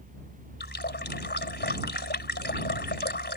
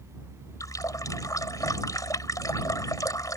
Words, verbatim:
(no speech)